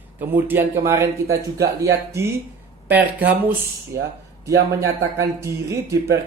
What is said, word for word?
Kemudian kemarin kita juga lihat di Pergamus ya, dia menyatakan diri di Pergamus